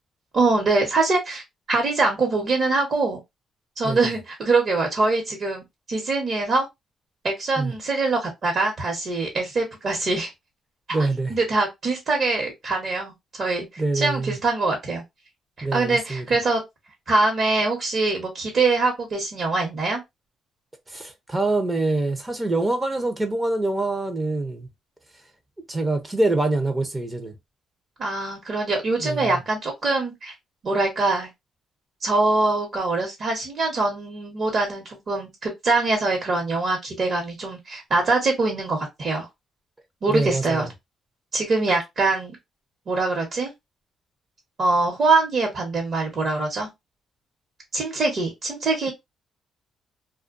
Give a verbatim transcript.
어 네. 사실 가리지 않고 보기는 하고 저는 네네. 그러게요. 저희 지금 디즈니에서 액션 음. 스릴러 갔다가 다시 에스에프까지 네네. 근데 다 비슷하게 가네요. 저희 취향 네네네. 비슷한 것 같아요. 아 네 근데 맞습니다. 그래서 다음에 혹시 뭐 기대하고 계신 영화 있나요? 다음에 사실 영화관에서 개봉하는 영화는 제가 기대를 많이 안 하고 있어요, 이제는. 아 그러요. 요즘에 네네. 약간 쪼끔 뭐랄까 저가 어렸을 때 한 십 년 전보다는 쪼끔 극장에서의 그런 영화 기대감이 좀 낮아지고 있는 것 같아요. 네 모르겠어요. 맞아요. 지금이 약간 뭐라 그러지? 어 호황기의 반대말 뭐라 그러죠? 침체기, 침체기